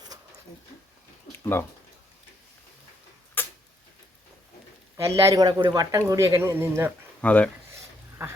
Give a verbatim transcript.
എല്ലാരും കൂടെ കൂടി വട്ടം കൂടിയൊക്കെ നിന്ന്. അതെ,